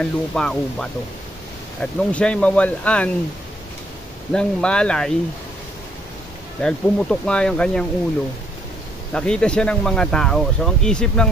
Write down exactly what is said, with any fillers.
lupa o bato. At nung siya'y mawalan ng malay, dahil pumutok nga yung kanyang ulo, nakita siya ng mga tao. So ang isip ng